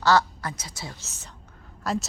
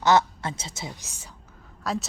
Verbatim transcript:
아, 안차차 여기 있어. 안차